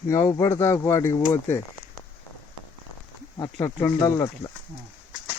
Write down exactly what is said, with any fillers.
ఇంకా అవపడతా వాటికి పోతే అట్లా అట్లా ఉండాలి అట్లా